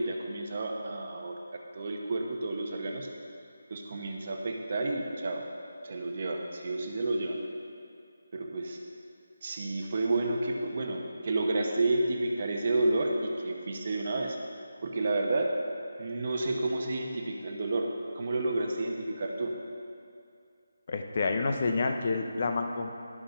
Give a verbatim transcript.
ya comienza a ahorcar todo el cuerpo, todos los órganos, los comienza a afectar y chao, se los lleva, sí o sí se los lleva. Pero pues sí fue bueno que, pues, bueno, que lograste identificar ese dolor y que fuiste de una vez, porque la verdad no sé cómo se identifica el dolor, cómo lo lograste identificar tú. Este, hay una señal que es la más común